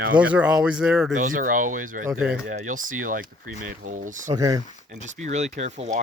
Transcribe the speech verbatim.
Now, those are always there? Or did those you... are always right okay. there. Yeah, you'll see like the pre-made holes. Okay. And just be really careful walking.